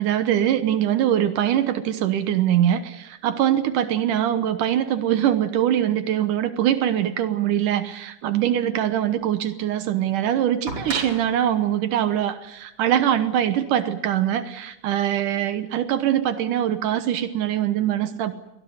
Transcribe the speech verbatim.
அதாவது நீங்க வந்து ஒரு பயணத்த பத்தி சொல்லிட்டு இருந்தீங்க. அப்ப வந்துட்டு பார்த்தீங்கன்னா, உங்க பயணத்தபோது உங்க தோழி வந்துட்டு உங்களோட புகைப்படம் எடுக்க முடியல அப்படிங்கிறதுக்காக வந்து கோச்சிட்டதா சொன்னீங்க. அதாவது ஒரு சின்ன விஷயம் தான். ஆனா அவங்க உங்ககிட்ட அவ்வளோ அழகா, அன்பா எதிர்பார்த்துருக்காங்க. அ அதுக்கப்புறம் வந்து பார்த்தீங்கன்னா, ஒரு காசு விஷயத்தினாலயும் வந்து மனஸ்தாப்